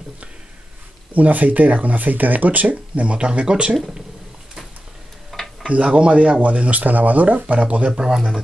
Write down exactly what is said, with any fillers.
una aceitera con aceite de coche, de motor de coche, la goma de agua de nuestra lavadora para poder probarla en